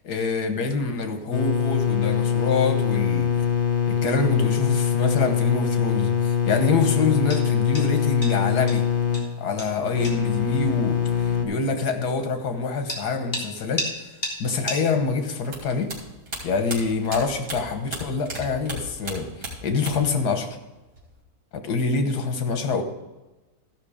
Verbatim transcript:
آه، بعيدا عن الوحوش والديناصورات والكلام اللي كنت بشوفه مثلا في جيم اوف ثرونز. يعني جيم اوف ثرونز الناس بتديله ريتنج عالمي على اي ام دي بي، وبيقول لك لا دوت رقم واحد في عالم المسلسلات. بس الحقيقه لما جيت اتفرجت عليه يعني معرفش بتاع حبيته ولا لا يعني، بس آه، اديته خمسة من عشرة. هتقولي ليه اديته خمسة من عشرة؟